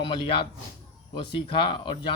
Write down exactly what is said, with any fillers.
अमलियात वो सीखा और जान